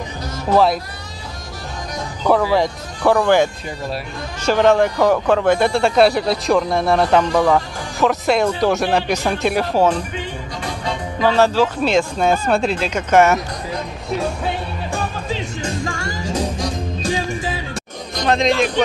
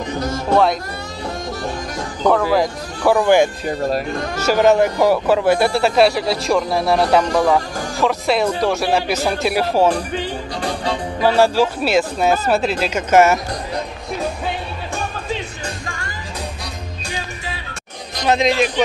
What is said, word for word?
White. Corvette. Corvette. Chevrolet. Chevrolet Corvette. Это такая же, как черная, наверное, там была. For sale тоже написан телефон. Но она двухместная. Смотрите, какая. Смотрите,